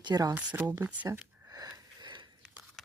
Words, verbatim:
раз робиться.